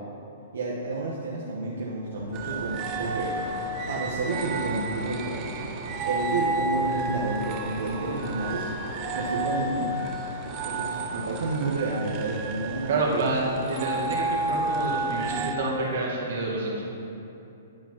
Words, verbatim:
Y hay, hay unas escenas también que me gustan mucho, porque a pesar de que el hecho de que pueden estar originales, me parecen muy reales. Claro, en plan, en el de que fueron como de los primeros que intentaban recrear el sonido de los Simpsons.